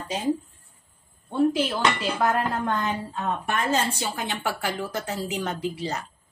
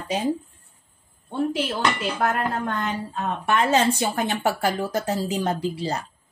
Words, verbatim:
natin unti-unti para naman uh, balance yung kanyang pagkaluto at hindi mabigla.